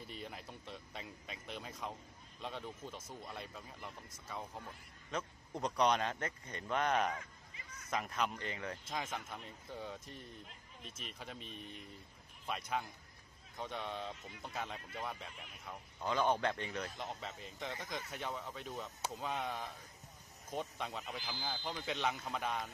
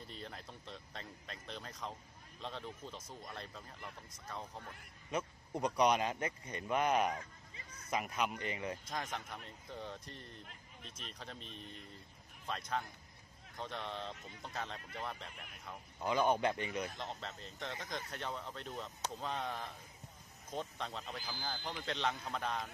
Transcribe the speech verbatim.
ดีอันไหนต้องเติมแต่งแต่งเติมให้เขาแล้วก็ดูคู่ต่อสู้อะไรแบบนี้เราต้องสเกลเขาหมดแล้วอุปกรณ์นะได้เห็นว่าสั่งทำเองเลยใช่สั่งทำเองเออที่ดีจีเขาจะมีฝ่ายช่างเขาจะผมต้องการอะไรผมจะวาดแบบแบบให้เขาอ๋อเราออกแบบเองเลยเราออกแบบเองแต่ถ้าเกิดใครเอาไปดูอ่ะผมว่าโค้ดต่างจังหวัดเอาไปทำง่ายเพราะมันเป็นลังธรรมดา